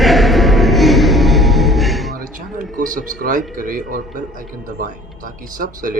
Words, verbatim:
हमारे चैनल को सब्सक्राइब करें और बेल आइकन दबाएं ताकि सबसे